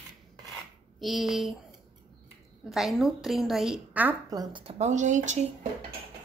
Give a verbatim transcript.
e vai nutrindo aí a planta, tá bom, gente?